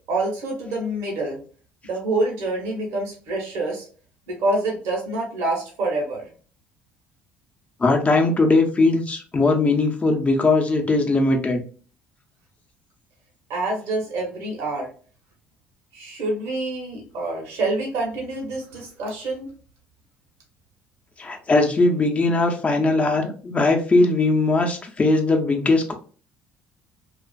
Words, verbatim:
also to the middle. The whole journey becomes precious because it does not last forever. Our time today feels more meaningful because it is limited. As does every hour. Should we or shall we continue this discussion? As we begin our final hour, I feel we must face the biggest